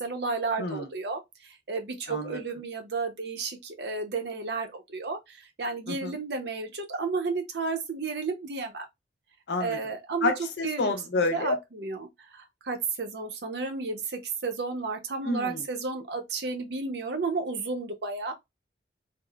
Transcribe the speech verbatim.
trajiksel olaylar da Hımm. oluyor. Eee, birçok ölüm Anladım. ya da değişik, eee, deneyler oluyor. Yani Hı hı. gerilim de mevcut ama, hani, tarzı gerilim diyemem. Anladım. Eee, ama Kaç çok sezon gerilimsiz de böyle? akmıyor. Kaç sezon? Sanırım yedi sekiz sezon var. Tam olarak Hımm. sezon ad şeyini bilmiyorum ama uzundu bayağı.